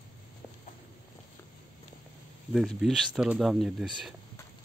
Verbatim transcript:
Десь більш стародавній, десь